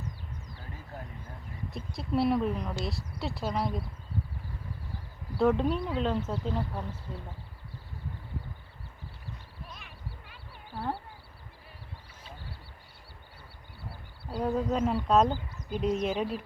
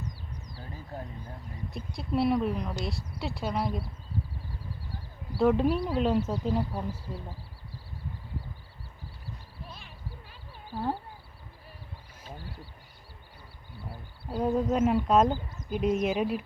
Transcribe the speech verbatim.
ಚಿಕ್ಕ ಚಿಕ್ಕ ಮೀನುಗಳು ನೋಡಿ ಎಷ್ಟು ಚೆನ್ನಾಗಿದೆ. ದೊಡ್ಡ ಮೀನುಗಳು ಒಂದ್ಸತಿನೂ ಕಾಣಿಸ್ಲಿಲ್ಲ. ಹಾಂ ಇವಾಗ ನನ್ನ ಕಾಲು ಇಡು ಎರಡು